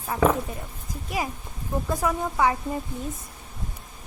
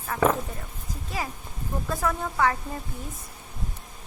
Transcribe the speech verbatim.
सामने की तरफ, ठीक है। Focus on your partner please.